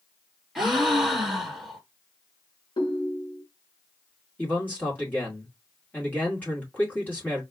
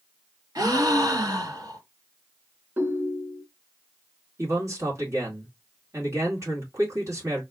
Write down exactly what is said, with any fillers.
Ivan stopped again, and again turned quickly to Smerdi.